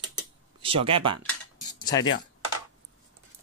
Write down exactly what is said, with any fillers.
小盖板拆掉。